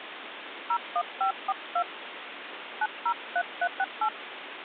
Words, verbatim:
(no speech)